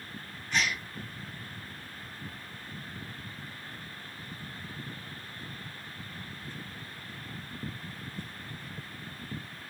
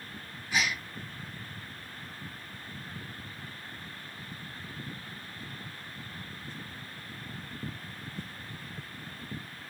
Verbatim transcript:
(no speech)